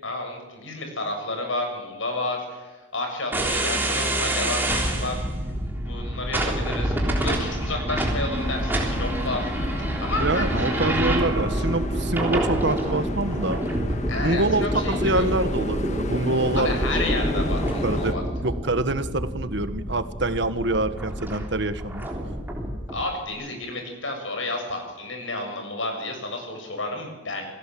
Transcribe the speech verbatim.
A, unuttum. İzmir tarafları var, Muğla var. Aşağıda var. Bunları yapabiliriz. Hiç uzaklaşmayalım dersek Sinop var. Ya, o tarz yerler var. Sinop, Sinop'a çok artık basmam da. Bungalov tarzı yerler de olabilir. Bungalovlar her yerde var. Karadeniz, yok, Karadeniz tarafını diyorum. Hafiften yağmur yağarken sedenter yaşam. Abi denize girmedikten sonra yaz tatilinin ne anlamı var diye sana soru sorarım ben.